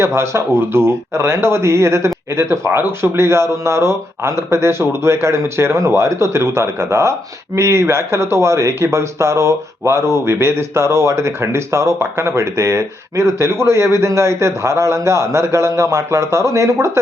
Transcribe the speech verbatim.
భాష ఉర్దూ. రెండవది ఏదైతే ఏదైతే ఫారూక్ షుబ్లీ గారు ఉన్నారో ఆంధ్రప్రదేశ్ ఉర్దూ అకాడమీ చైర్మన్, వారితో తిరుగుతారు కదా, మీ వ్యాఖ్యలతో వారు ఏకీభవిస్తారో వారు విభేదిస్తారో వాటిని ఖండిస్తారో పక్కన పెడితే మీరు తెలుగులో ఏ విధంగా అయితే ధారాళంగా అనర్గళంగా మాట్లాడతారో నేను కూడా